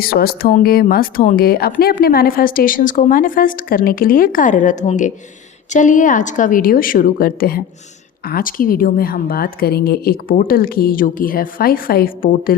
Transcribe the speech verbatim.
स्वस्थ होंगे, मस्त होंगे, अपने अपने मैनिफेस्टेशंस को मैनिफेस्ट करने के लिए कार्यरत होंगे। चलिए आज का वीडियो शुरू करते हैं। आज की वीडियो में हम बात करेंगे एक पोर्टल की, जो कि है फाइव फाइव पोर्टल